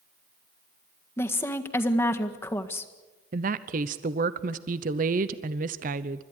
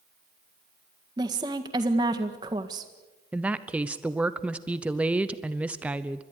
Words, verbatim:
They sank as a matter of course. In that case, the work must be delayed and misguided.